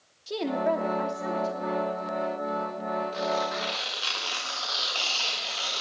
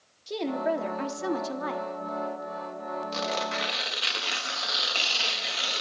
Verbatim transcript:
She and her brother are so much alike.